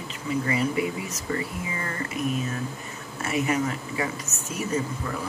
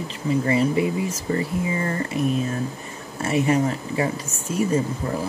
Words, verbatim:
My grandbabies were here, and I haven't got to see them for a long